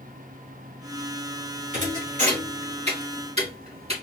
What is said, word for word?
(no speech)